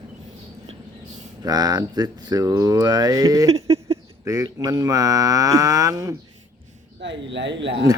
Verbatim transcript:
ฐานสวยๆตึกมันหมานได้ไหลหลา